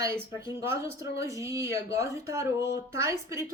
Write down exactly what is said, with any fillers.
para quem gosta de astrologia, gosta de tarô, tá espiritual,